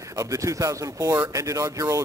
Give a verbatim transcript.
of the two thousand four and inaugural